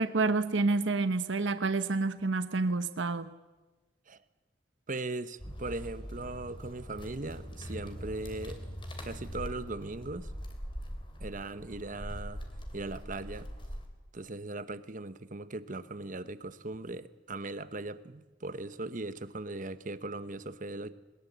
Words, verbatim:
¿Recuerdos tienes de Venezuela? ¿Cuáles son los que más te han gustado? Pues, por ejemplo, con mi familia, siempre, casi todos los domingos, eran ir a, ir a la playa. Entonces era prácticamente como que el plan familiar de costumbre. Amé la playa por eso y de hecho cuando llegué aquí a Colombia eso fue de lo